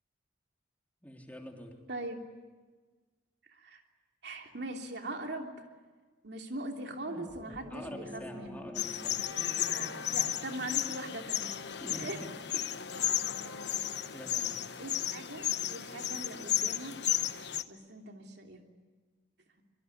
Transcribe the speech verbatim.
ماشي، يلا دور. طيب ماشي، عقرب مش مؤذي خالص ومحدش عقرب بيخاف الساعة، منه. عقرب الساعة. لا، طب معلش، واحدة تانية. يلا. ايه الحاجة ايه الحاجة اللي قدامك بس انت مش شايفها؟